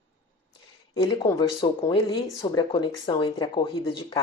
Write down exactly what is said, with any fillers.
Ele conversou com Eli sobre a conexão entre a corrida de carro